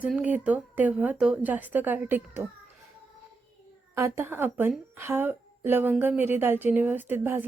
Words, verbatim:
भाजून घेतो तेव्हा तो जास्त काळ टिकतो. आता आपण हा लवंग, मिरी, दालचिनी व्यवस्थित भाज